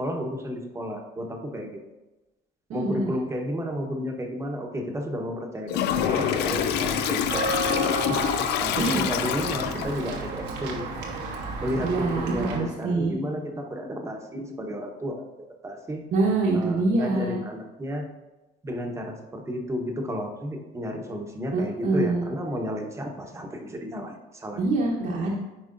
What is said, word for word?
sekolah urusan di sekolah, buat aku kayak gitu. Mau kurikulum kayak gimana, mau gurunya kayak gimana, oke kita sudah mempercayakan. Kita juga melihat yang ada sekarang, gimana kita beradaptasi sebagai orang tua, beradaptasi, nah itu uh, dia. Ngajarin anaknya dengan cara seperti itu, gitu. Kalau aku nyari solusinya kayak mm-hmm. gitu ya, karena mau nyalain siapa sampai bisa dinyalain, salah. Iya kan.